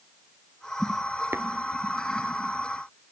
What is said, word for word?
(no speech)